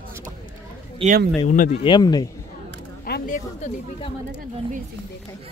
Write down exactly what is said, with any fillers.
એમ નહીં ઉન્નતિ એમ નહીં આમ દેખું તો દીપિકા મને છે ને રણવીર સિંહ દેખાય